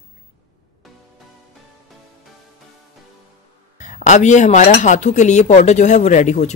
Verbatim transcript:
अब ये हमारा हाथों के लिए पाउडर जो है वो रेडी हो चुका है।